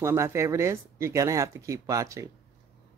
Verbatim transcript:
what my favorite is, you're going to have to keep watching.